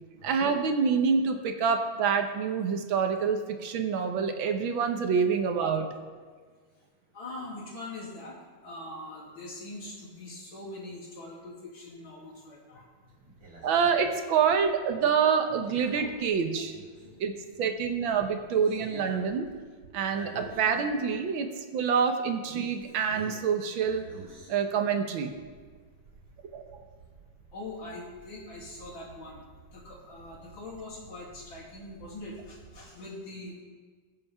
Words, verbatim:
I have been meaning to pick up that new historical fiction novel everyone's raving about. Ah, which one is that? Uh, there seems to be so many historical fiction novels right now. Uh, it's called The Glided Cage. It's set in uh, Victorian London, and apparently it's full of intrigue and social uh, commentary. Oh, I think I saw that one. The co- uh, the cover was quite striking, wasn't it? With the